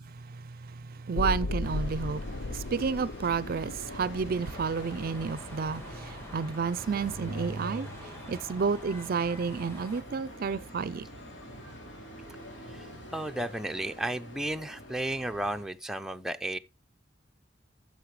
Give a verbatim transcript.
One can only hope. Speaking of progress, have you been following any of the advancements in A I? It's both exciting and a little terrifying. Oh, definitely. I've been playing around with some of the A-